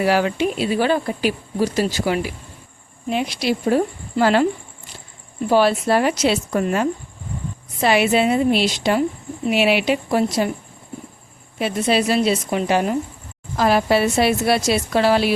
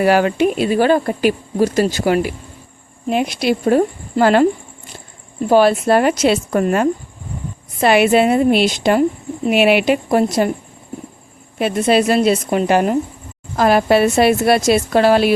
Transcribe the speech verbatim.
కాబట్టి ఇది కూడా ఒక టిప్ గుర్తుంచుకోండి. నెక్స్ట్ ఇప్పుడు మనం బాల్స్ లాగా చేసుకుందాం. సైజ్ అనేది మీ ఇష్టం. నేనైతే కొంచెం పెద్ద సైజులో చేసుకుంటాను. అలా పెద్ద సైజుగా చేసుకోవడం వల్ల